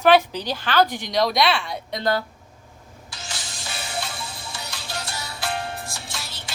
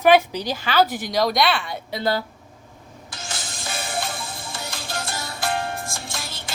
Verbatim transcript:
Sorry, Speedy, how did you know that? And the